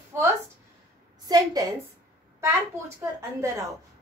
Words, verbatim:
first sentence पैर पोंछ कर अंदर आओ,